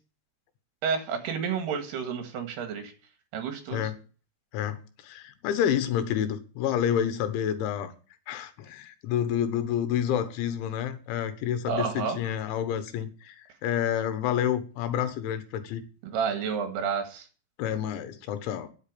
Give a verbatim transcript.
É, aquele mesmo molho que você usa no frango xadrez. É gostoso. É, é. Mas é isso, meu querido. Valeu aí saber da, do, do, do, do- do exotismo, né? É, queria saber se Aham. tinha algo assim. É, valeu, um abraço grande pra ti. Valeu, abraço. Até mais. Tchau, tchau.